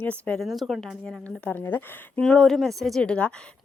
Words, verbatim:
Yes വരുന്നത് കൊണ്ടാണ് ഞാൻ അങ്ങനെ പറഞ്ഞത്. നിങ്ങൾ ഒരു മെസ്സേജ് ഇടുക.